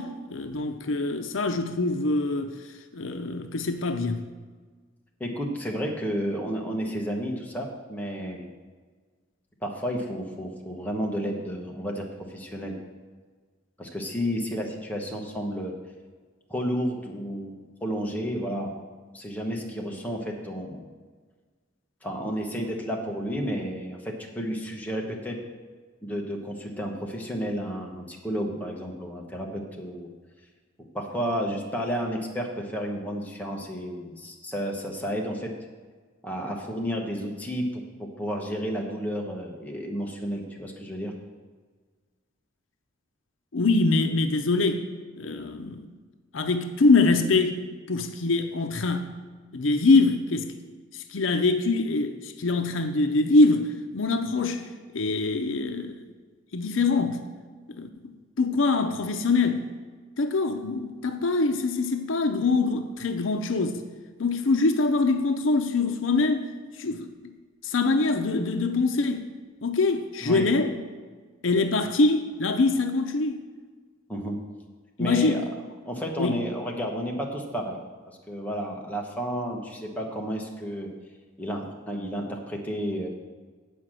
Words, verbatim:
Donc euh, ça, je trouve euh, euh, que c'est pas bien. Écoute, c'est vrai que on, a- on est ses amis, tout ça, mais parfois il faut, faut, faut vraiment de l'aide, euh, on va dire professionnelle. Parce que si, si la situation semble trop lourde ou prolongée, voilà, on sait jamais ce qu'il ressent. En fait, on, enfin, on essaye d'être là pour lui, mais en fait, tu peux lui suggérer peut-être de, de consulter un professionnel, un, un psychologue, par exemple, ou un thérapeute. Ou, ou parfois, juste parler à un expert peut faire une grande différence et ça, ça, ça aide en fait à, à fournir des outils pour, pour pouvoir gérer la douleur euh, émotionnelle. Tu vois ce que je veux dire? Oui, mais, mais désolé, euh, avec tous mes respects pour ce qu'il est en train de vivre, qu'est-ce que- ce qu'il a vécu et ce qu'il est en train de, de vivre, mon approche est, euh, est différente. Euh, Pourquoi un professionnel? D'accord, t'as pas, c'est c'est- c'est pas une grand, grand- très grande chose. Donc il faut juste avoir du contrôle sur soi-même, sur sa manière de, de- de penser. Ok, je Oui. l'aime, elle est partie, la vie ça continue. Mhm. Mais euh, Imagine, en fait, on est, oui, regarde, on n'est pas tous pareils. Parce que voilà, à la fin, tu sais pas comment est-ce que il a, il a interprété